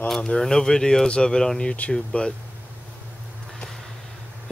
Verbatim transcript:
Um, there are no videos of it on YouTube, but